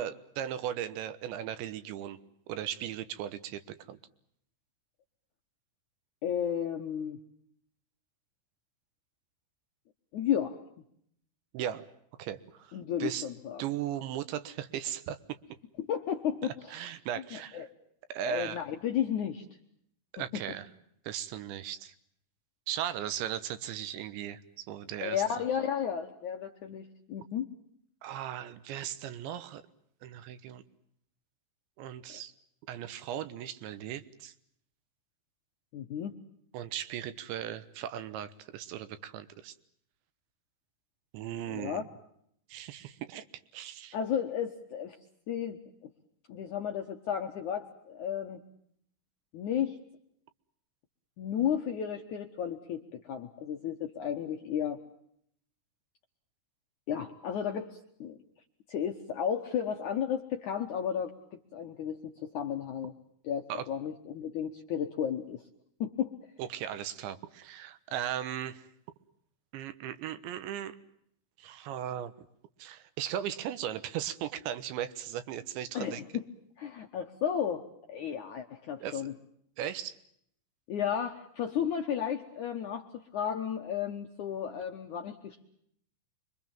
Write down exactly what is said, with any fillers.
äh, deine Rolle in der in einer Religion oder Spiritualität bekannt? Ähm ja, Ja, okay. würde ich schon Bist sagen. du Mutter Teresa? Nein. Äh, äh, Äh, nein, bin ich nicht. okay. Bist du nicht. Schade, das wäre tatsächlich irgendwie so der Ja, erste. ja, ja, ja, ja, natürlich. Mhm. Ah, wer ist denn noch in der Region? Und eine Frau, die nicht mehr lebt Mhm. und spirituell veranlagt ist oder bekannt ist. Ja. Hm. Also ist sie, wie soll man das jetzt sagen? Sie war jetzt ähm, nicht nur für ihre Spiritualität bekannt. Also sie ist jetzt eigentlich eher, ja, also da gibt's, sie ist auch für was anderes bekannt, aber da gibt es einen gewissen Zusammenhang, der jetzt Ah, aber nicht unbedingt spirituell ist. okay, alles klar. Ähm, mm, mm, mm, mm, mm. Ah, ich glaube, ich kenne so eine Person gar nicht, um ehrlich zu sein, jetzt, wenn ich dran denke. Ach so, ja, ich glaube Es, schon. echt? Ja, versuch mal vielleicht ähm, nachzufragen, ähm, so ähm, wann ich